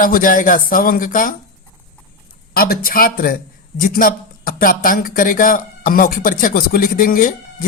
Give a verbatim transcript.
हो जाएगा सौ अंक का। अब छात्र जितना प्राप्तांक करेगा मौखिक परीक्षा को उसको लिख देंगे।